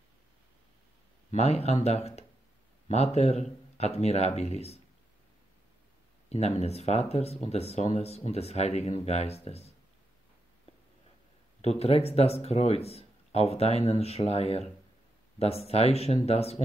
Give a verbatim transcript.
Mai andacht, Mater admirabilis. Im Namen des Vaters und des Sohnes und des Heiligen Geistes. Du trägst das Kreuz auf deinen Schleier, das Zeichen, das